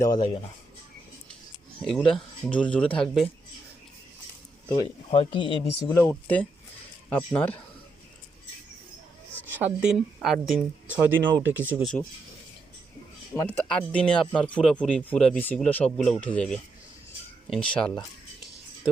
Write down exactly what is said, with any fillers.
দেওয়া যাবে না, এগুলা জোরে জোরে থাকবে। তো হয় কি এই বিচিগুলো উঠতে আপনার সাত দিন আট দিন ছয় দিনেও উঠে কিছু কিছু, মানে আট দিনে আপনার পুরোপুরি পুরা বিচিগুলো সবগুলো উঠে যাবে ইনশাআল্লাহ।